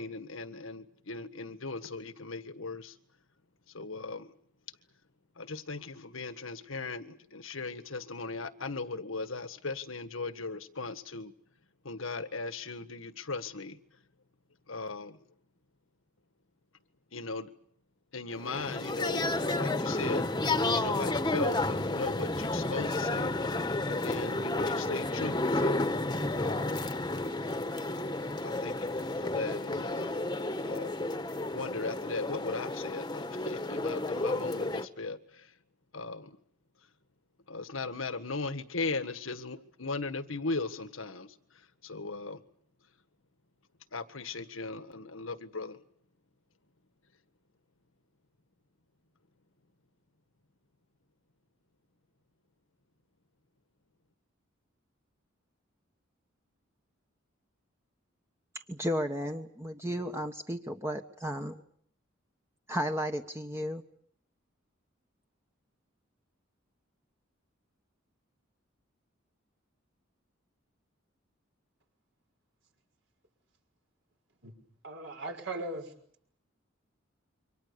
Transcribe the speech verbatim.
and and, and in, in doing so, you can make it worse. So um, I just thank you for being transparent and sharing your testimony. I, I know what it was. I especially enjoyed your response to when God asked you, do you trust me? Um, you know, in your mind, you know, you said, but you supposed to say, and you know, you stayed true. I think for that, I wondered after that, what would I have said if I was in my moment of despair? Um, uh, it's not a matter of knowing he can, it's just wondering if he will sometimes. So uh, I appreciate you and, and love you, brother. Jordan, would you um, speak of what um, highlighted to you? Uh, I kind of